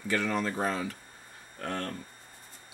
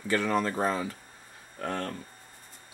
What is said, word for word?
get it on the ground. Um,